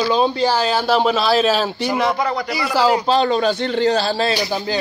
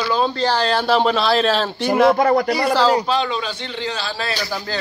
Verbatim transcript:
Colombia, anda en Buenos Aires, Argentina, y Sao Paulo, Brasil, Río de Janeiro también.